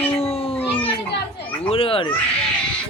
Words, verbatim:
ওরে আরে